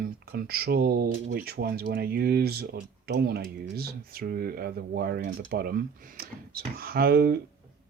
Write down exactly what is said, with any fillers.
control which ones you want to use or don't want to use through uh, the wiring at the bottom. So how